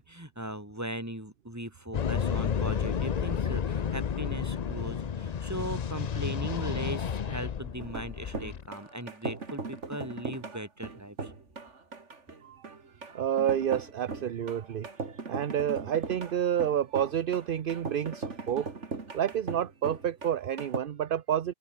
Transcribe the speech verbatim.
Uh, when you, we focus on positive things, uh, happiness grows. So complaining less help the mind stay calm, and grateful people live better lives. Uh, yes, absolutely. And uh, I think uh, positive thinking brings hope. Life is not perfect for anyone, but a positive